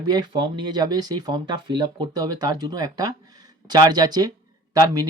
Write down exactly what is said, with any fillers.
RBI form নিয়ে যাবে, সেই ফর্মটা ফিল আপ করতে হবে, তার জন্য একটা চার্জ আছে, তার মিনিমাম